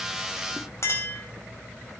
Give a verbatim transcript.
(no speech)